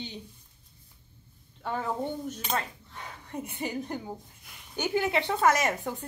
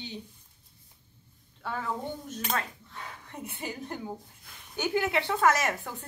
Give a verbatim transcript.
un rouge vin. C'est le mot. Et puis, le ketchup s'enlève. Ça aussi,